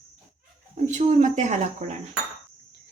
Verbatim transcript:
ಒಂಚೂರು ಮತ್ತೆ ಹಾಲು ಹಾಕ್ಕೊಳ್ಳೋಣ.